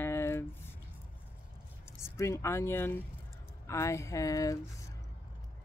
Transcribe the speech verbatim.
have spring onion, I have